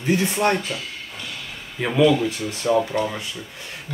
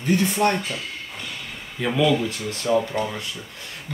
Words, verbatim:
vidi flajta. Je moguće da se ovo promaši.